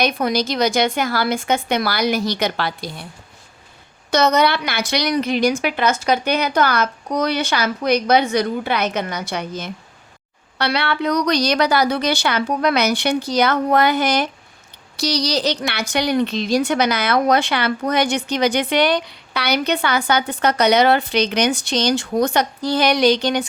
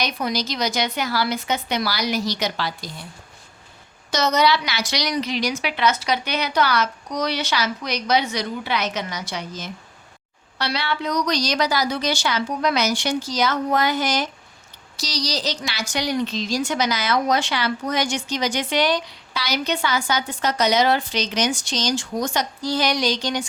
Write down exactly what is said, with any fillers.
Life होने की वजह से हम इसका इस्तेमाल नहीं कर पाते हैं। तो अगर आप नेचुरल इंग्रेडिएंट्स पे ट्रस्ट करते हैं तो आपको ये शैम्पू एक बार ज़रूर ट्राई करना चाहिए। और मैं आप लोगों को ये बता दूं कि शैम्पू में मेंशन किया हुआ है कि ये एक नेचुरल इंग्रेडिएंट से बनाया हुआ शैम्पू है, जिसकी वजह से टाइम के साथ साथ इसका कलर और फ्रेगरेंस चेंज हो सकती है, लेकिन